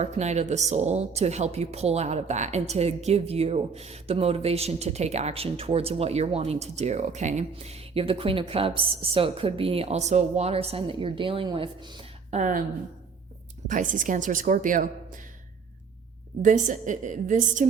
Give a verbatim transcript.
dark night of the soul to help you pull out of that and to give you the motivation to take action towards what you're wanting to do, okay? You have the Queen of Cups, so it could be also a water sign that you're dealing with. Um, Pisces, Cancer, Scorpio. This, this to